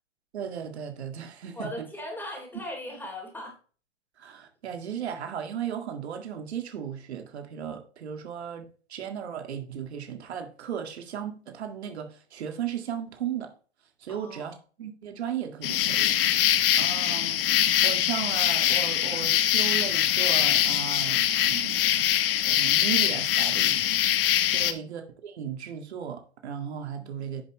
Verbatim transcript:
对对对对对。我的天呐，你太厉害了吧！呀，其实也还好，因为有很多这种基础学科，比如比如说 general education，它的课是相，它的那个学分是相通的，所以我只要哦，那些专业课就可以了。嗯，我上了，我我修了一个啊，嗯，呃，media studies，修了一个电影制作，然后还读了一个